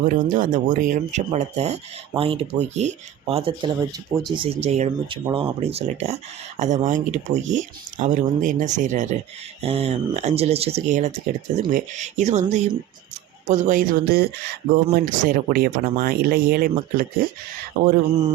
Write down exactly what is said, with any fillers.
அவர் வந்து அந்த ஒரு எலுமிச்சம்பழத்தை வாங்கிட்டு போய் பாதத்தில் வச்சு பூஜை செஞ்ச எலுமிச்சம்பழம் அப்படின்னு சொல்லிட்டு அதை வாங்கிட்டு போய் அவர் வந்து என்ன செய்கிறாரு, அஞ்சு லட்சத்துக்கு ஏலத்துக்கு எடுத்தது. இது வந்து பொதுவாக இது வந்து கவர்மெண்ட்டுக்கு சேரக்கூடிய பணமா இல்லை ஏழை மக்களுக்கு ஒரு